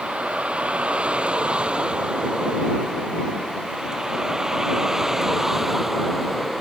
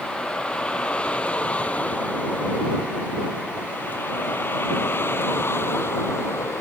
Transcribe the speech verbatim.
(no speech)